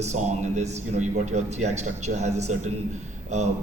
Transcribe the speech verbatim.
song, and there's, you know, you got your three act structure has a certain uh,